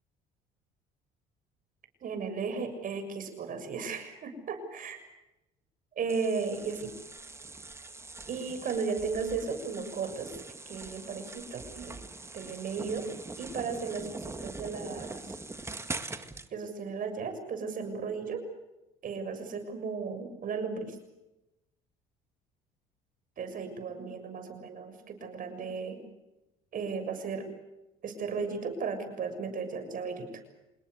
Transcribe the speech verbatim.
En el eje X, por así decirlo. Eh, y así. Y cuando ya tengas eso, pues lo cortas, que quede bien parejito, que bien medido. Y para hacer las cositas de las que sostienen las llaves, puedes hacer un rodillo. Eh, vas a hacer como una lombriz. Entonces ahí tú vas viendo más o menos qué tan grande eh, va a ser este rodillito para que puedas meter ya el llaverito.